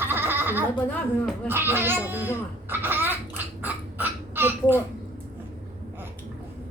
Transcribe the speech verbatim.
แล้วบนนอกเนาะเว้ยเราบอกเป็นช่วงอ่ะโคตร